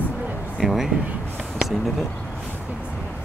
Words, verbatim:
Anyway, that's the end of it.